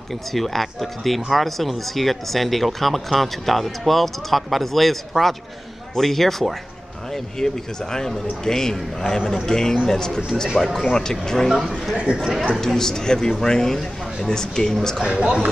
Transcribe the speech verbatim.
To actor Kadeem Hardison, who is here at the San Diego Comic-Con twenty twelve to talk about his latest project. What are you here for? I am here because I am in a game. I am in a game that's produced by Quantic Dream, who produced Heavy Rain, and this game is called The